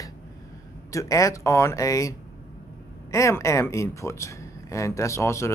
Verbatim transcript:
task to add on a M M input, and that's also the